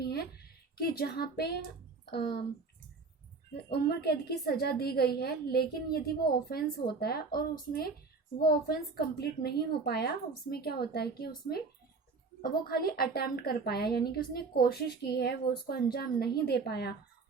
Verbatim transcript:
है कि जहाँ पे उम्र कैद की सज़ा दी गई है, लेकिन यदि वो ऑफेंस होता है और उसमें वो ऑफेंस कंप्लीट नहीं हो पाया, उसमें क्या होता है कि उसमें वो खाली अटेम्प्ट कर पाया, यानी कि उसने कोशिश की है, वो उसको अंजाम नहीं दे पाया,